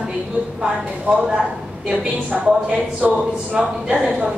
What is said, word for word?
the youth fund and all that. They're being supported, so it's not, it doesn't only